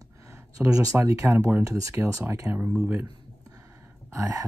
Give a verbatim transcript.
So there's a slightly counterbore into the scale, so I can't remove it. I have